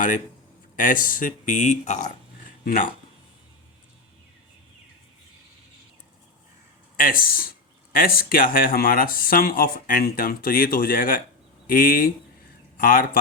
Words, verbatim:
S P R. Now, S S क्या है हमारा? सम ऑफ एन टर्म्स, तो ये तो हो जाएगा ए आर